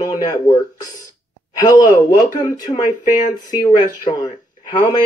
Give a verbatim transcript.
networks. Hello, welcome to my fancy restaurant. How may